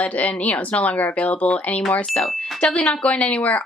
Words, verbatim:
and you know, it's no longer available anymore, so definitely not going anywhere.